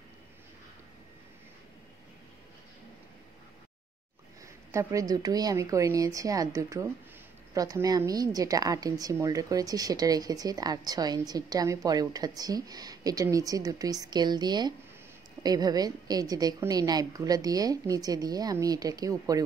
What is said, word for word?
তারপরে দুটোই আমি করে নিয়েছি। আর দুটো প্রথমে আমি যেটা আট ইঞ্চি মোল্ডে করেছি সেটা রেখেছি, আর ছয় ইঞ্চিটা আমি পরে উঠাচ্ছি। এটা নিচে দুটো স্কেল দিয়ে এইভাবে, এই যে দেখুন এই নাইফগুলো দিয়ে নিচে দিয়ে আমি এটাকে উপরে